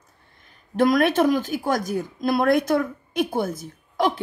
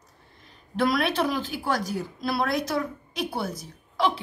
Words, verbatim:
denominator not equal zero numerator equal zero. اوكي